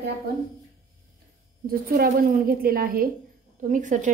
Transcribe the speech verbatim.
आपण जो चुरा बनवून घेतलेला आहे तो मिक्सरच्या